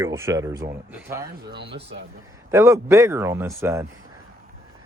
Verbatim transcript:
shutters on it. The tires are on this side, though. They look bigger on this side.